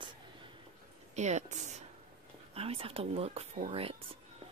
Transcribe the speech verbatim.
it. I always have to look for it.